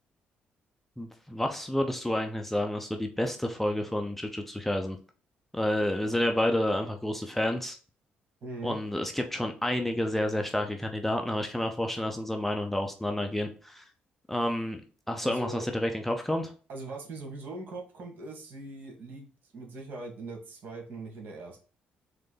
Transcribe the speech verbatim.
Was würdest du eigentlich sagen, ist so die beste Folge von Jujutsu Kaisen? Weil wir sind ja beide einfach große Fans Mhm. und es gibt schon einige sehr, sehr starke Kandidaten, aber ich kann mir vorstellen, dass unsere Meinungen da auseinandergehen. Ähm, hast du irgendwas, was dir Also, direkt in den Kopf kommt? also was mir sowieso im Kopf kommt, ist, sie liegt mit Sicherheit in der zweiten und nicht in der ersten.